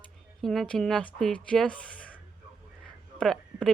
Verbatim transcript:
చిన్న చిన్న స్పీచెస్ ప్ర